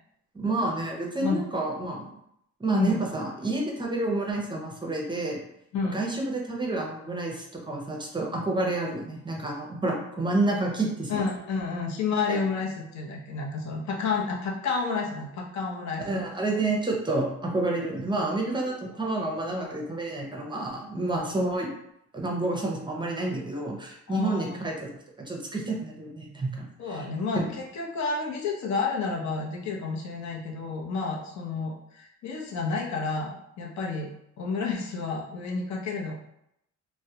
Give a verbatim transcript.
まあね、別になんか、まあ、まあね、やっぱさ、家で食べるオムライスはまあそれで、うん。外食で食べるあのオムライスとかはさ、ちょっと憧れあるよね。なんかあの、ほら、こう真ん中切ってさ、うんうんうん。ひまわりオムライスっていうんだっけ？なんかそのパカン、あ、パッカンオムライスだ。パッカンオムライス。うん、あれでちょっと憧れるよね。まあ、アメリカだと卵があんま長くて食べれないから、まあ、まあ、その願望がそもそもあんまりないんだけど、日本に帰った時とかちょっと作りたくなるよね。なんか。そうだね。まあ結局あの技術があるならばできるかもしれないけど、まあその技術がないから、やっぱりオムライスは上にかけるの